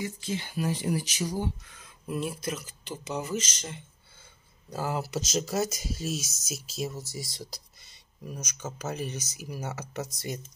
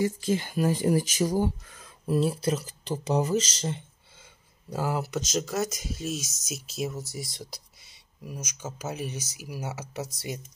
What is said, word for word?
Ветки начало у некоторых, кто повыше, поджигать листики. Вот здесь вот немножко опалились именно от подсветки.